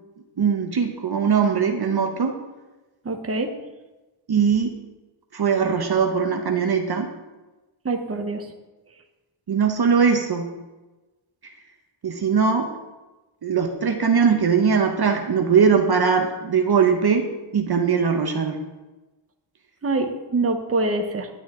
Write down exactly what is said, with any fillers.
un chico, un hombre en moto. Ok. Y fue arrollado por una camioneta. Ay, por Dios. Y no solo eso, sino los tres camiones que venían atrás no pudieron parar de golpe y también lo arrollaron. Ay, no puede ser.